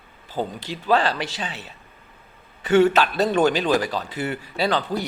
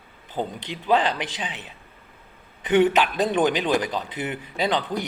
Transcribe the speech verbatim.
ผมคิดว่าไม่ใช่อ่ะคือตัดเรื่องรวยไม่รวยไปก่อนคือแน่นอนผู้หญิง